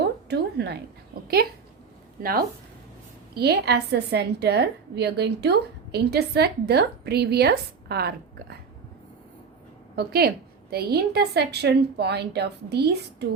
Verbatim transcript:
to nine. Okay, now A as a center, we are going to intersect the previous arc. Okay, the intersection point of these two